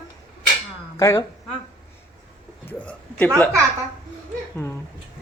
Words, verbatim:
काय ग टिपला आता